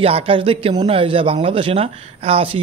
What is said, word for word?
আকাশ দেখে মনে হয় যে বাংলাদেশে না আসি